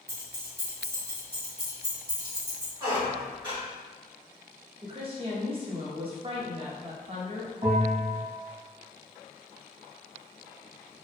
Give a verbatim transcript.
The Cristianissimo was frightened at that thunder.